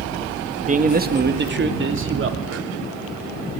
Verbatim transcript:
Being in this movie, the truth is he well earned.